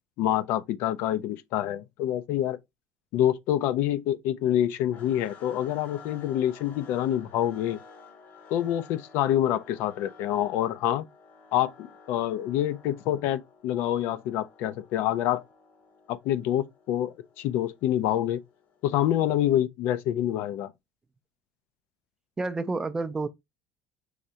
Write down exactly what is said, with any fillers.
माता-पिता का एक रिश्ता है, तो वैसे ही यार दोस्तों का भी एक एक रिलेशन ही है। तो अगर आप उसे एक रिलेशन की तरह निभाओगे, तो वो फिर सारी उम्र आपके साथ रहते हैं। और हाँ, आप अ, ये टिट फॉर टैट लगाओ या फिर आप कह सकते हैं अगर आप अपने दोस्त को अच्छी दोस्ती निभाओगे, तो सामने वाला भी वही वैसे ही निभाएगा। यार देखो, अगर दो